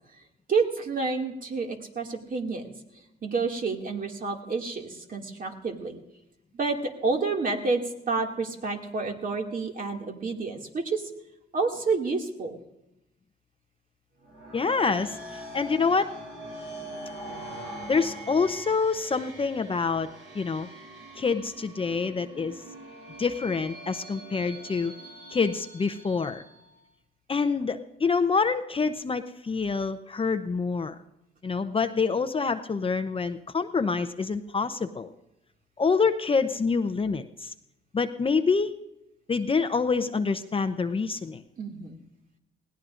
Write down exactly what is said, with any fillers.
Kids learn to express opinions, negotiate, and resolve issues constructively. But older methods taught respect for authority and obedience, which is also useful. Yes. And you know what? There's also something about, you know, kids today that is different as compared to kids before. And, you know, modern kids might feel heard more, you know, but they also have to learn when compromise isn't possible. Older kids knew limits, but maybe they didn't always understand the reasoning. Mhm.